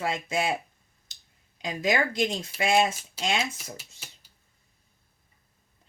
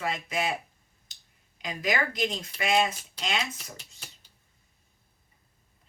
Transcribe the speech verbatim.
like that. And they're getting fast answers.